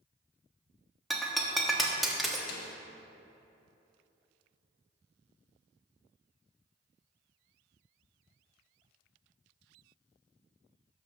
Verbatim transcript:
(no speech)